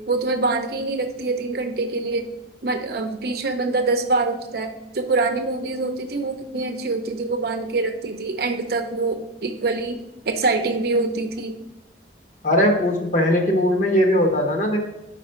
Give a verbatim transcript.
वो तुम्हें बांध के ही नहीं रखती है तीन घंटे के लिए, बीच में बंदा दस बार उठता है। जो पुरानी मूवीज होती थी वो कितनी अच्छी होती थी, वो बांध के रखती थी, एंड तक वो इक्वली एक्साइटिंग भी होती थी। अरे उस पहले की मूवी में ये भी होता था ना,